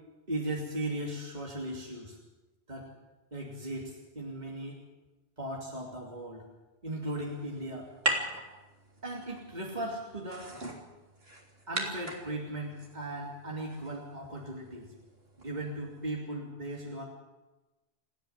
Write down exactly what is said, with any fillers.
is a serious social issue that exists in many parts of the world, including India, and it refers to the unfair treatment and unequal opportunities given to people based on